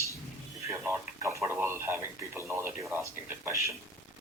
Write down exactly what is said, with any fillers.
if you're not comfortable having people know that you're asking the question,